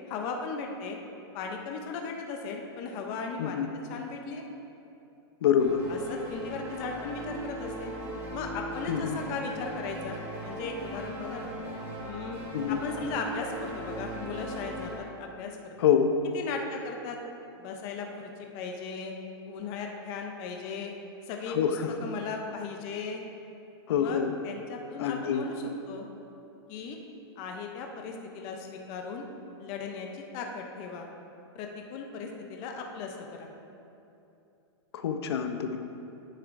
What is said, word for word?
हवा पण भेटते. पाणी कमी-थोडं भेटत असेल, पण हवा आणि हं, पाणी हं. तर छान भेटली आहे. बरोबर. असंच भेंडीवरचं झाड पण विचार करत असेल. मग हं, आपणच असा हं. का विचार करायचा? म्हणजे एक उदाहरण बघा ना, हं, अं, आपण हं. समजा अभ्यास करतो बघा, मुलं शाळेत जातात, अभ्यास करतात. हो. किती नाटकं करतात. बसायला खुर्ची पाहिजे, उन्हाळ्यात फॅन पाहिजे, सगळी हो. पुस्तकं मला पाहिजे. हो, मग हो. त्यांच्यातून आपण अगदी. म्हणू शकतो, की आहे त्या परिस्थितीला स्वीकारून लढण्याची ताकद ठेवा. प्रतिकूल परिस्थितीला आपलंसं करा. खूप छान तुम्ही